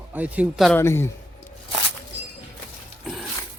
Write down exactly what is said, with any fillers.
અહીંથી ઉતારવાની